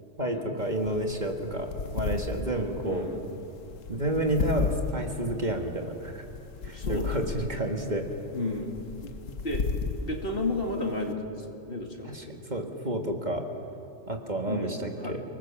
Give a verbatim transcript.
タイとかインドネシアとかマレーシア全部こう全部似たようなスパイス漬けやみたいな旅行中に感じて、うん、でベトナムがまだマイルドですよね、どちらか。確かにそうです。フォーとかあとは何でしたっけ、うん、